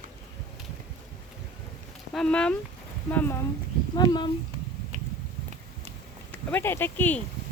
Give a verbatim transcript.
মাম্মাম মাম্মাম মাম্মাম বেটা এটা কি?